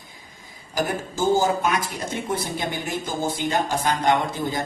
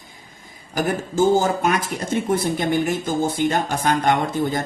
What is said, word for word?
अगर दो और पांच की अतिरिक्त कोई संख्या मिल गई तो वो सीधा अशांत आवर्ती हो जाती है।